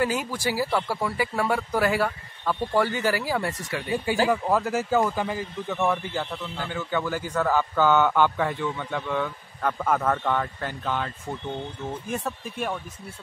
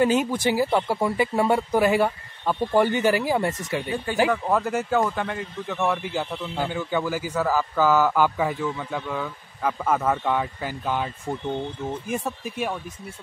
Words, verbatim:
नहीं पूछेंगे तो आपका कॉन्टेक्ट नंबर तो रहेगा, आपको कॉल भी करेंगे या मैसेज कर देंगे। कई जगह और जगह क्या होता है, मैं एक दो जगह और भी गया था तो उन्होंने मेरे को क्या बोला कि सर आपका आपका है जो मतलब आपका आधार कार्ड, पैन कार्ड, फोटो, जो ये सब देखिए ऑडिशन ये सब